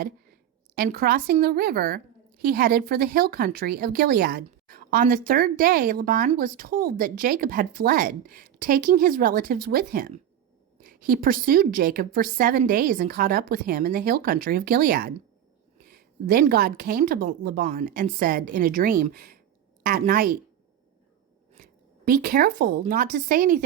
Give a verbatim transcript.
and crossing the river, he headed for the hill country of Gilead. On the third day, Laban was told that Jacob had fled, taking his relatives with him. He pursued Jacob for seven days and caught up with him in the hill country of Gilead. Then God came to Laban and said in a dream at night, "Be careful not to say anything